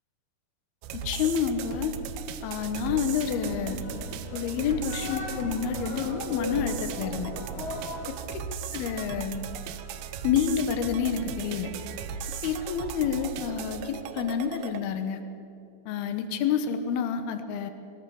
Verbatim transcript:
நிச்சயமாங்க. ஆ நான் வந்து ஒரு ஒரு இரண்டு வருஷத்துக்கு முன்னாடி வந்து ரொம்ப மன அழுத்தத்தில இருந்தேன். எப்படி அத மீண்டு வரதுன்னே எனக்கு தெரியல. அப்படி இருக்கும்போது அ என்னோட நண்பர் இருந்தாருங்க. அ நிச்சயமா சொல்லப்போனா, அதில